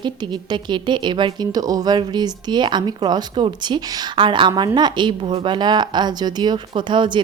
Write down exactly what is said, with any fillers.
টিকিটটা কেটে এবার কিন্তু ওভারব্রিজ দিয়ে আমি ক্রস করছি। আর আমার না এই ভোরবেলা যদিও কোথাও যে